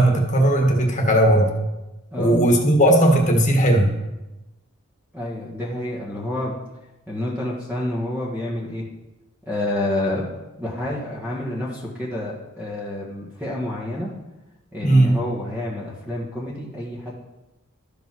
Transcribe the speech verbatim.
هتتكرر، انت بتضحك عليها برضه. اه. و- واسلوبه اصلا في التمثيل حلو. ايوه دي حقيقة، اللي هو النقطة نفسها ان هو بيعمل ايه، آه بحي- عامل لنفسه كده آه فئة معينة، ان امم. هو هيعمل افلام كوميدي اي حد